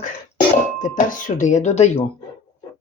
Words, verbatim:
Тепер сюди я додаю